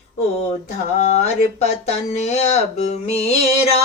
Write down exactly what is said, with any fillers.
उद्धार पतन अब मेरा